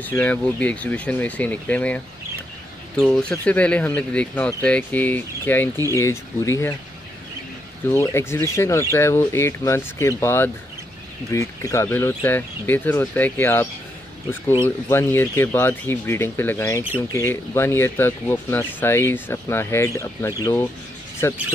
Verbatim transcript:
जो हैं वो भी एग्जीबिशन में से निकले हुए हैं। तो सबसे पहले हमें तो देखना होता है कि क्या इनकी एज पूरी है। जो एग्जीबिशन होता है वो एट मंथ्स के बाद ब्रीड के काबिल होता है। बेहतर होता है कि आप उसको वन ईयर के बाद ही ब्रीडिंग पे लगाएं, क्योंकि वन ईयर तक वो अपना साइज़, अपना हेड, अपना ग्लो सब